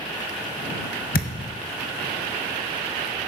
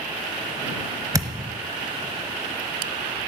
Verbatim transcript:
(no speech)